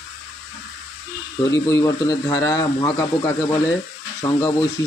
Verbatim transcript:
ধ্বনি পরিবর্তনের ধারা। মহাকাব্য কাকে বলে? সংজ্ঞা বৈশিষ্ট্য